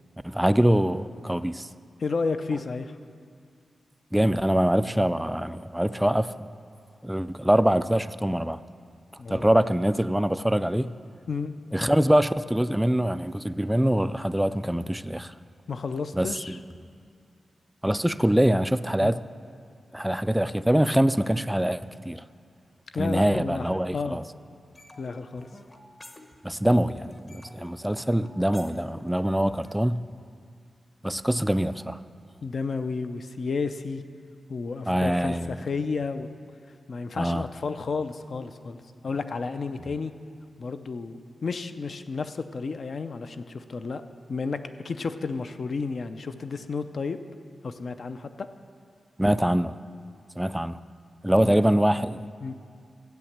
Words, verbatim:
فهاجي له كوابيس. ايه رأيك فيه صحيح؟ جامد. انا ما عرفش يعني ما عرفش اوقف. الاربع اجزاء شفتهم ورا بعض، حتى الرابع كان نازل وانا بتفرج عليه. مم. الخامس بقى شفت جزء منه، يعني جزء كبير منه، ولحد دلوقتي ما كملتوش الاخر. ما بس خلصتش. خلصتوش كلية، يعني شفت حلقات، حلقة حاجات الأخيرة. تقريبا الخامس ما كانش فيه حلقات كتير، كان لا لا النهاية بقى اللي هو إيه اه خلاص. في الاخر خالص. بس دموي يعني، يعني مسلسل دموي ده رغم إن هو كرتون، بس قصة جميلة بصراحة. دموي وسياسي وافكار آه. فلسفيه و... ما ينفعش آه. الاطفال خالص خالص خالص. اقول لك على انمي تاني برضو، مش مش بنفس الطريقه يعني، معرفش انت شفته ولا لا، بما انك اكيد شفت المشهورين يعني. شفت ديس نوت طيب؟ او سمعت عنه حتى؟ سمعت عنه، سمعت عنه. اللي هو تقريبا واحد،